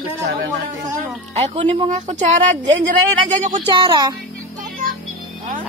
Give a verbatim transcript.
kutsara natin. Ay, kunin mo nga kutsara. Diyan, Jerahin, andyan yung kutsara.